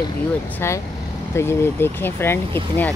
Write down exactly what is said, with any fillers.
view अच्छा है तो ये देखें फ्रेंड कितने